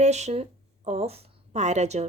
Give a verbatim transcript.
Preparation of Pyrogen.